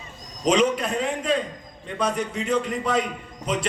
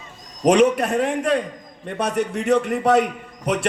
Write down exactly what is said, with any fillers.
वो लोग कह रहे थे, मेरे पास एक वीडियो क्लिप आई, वो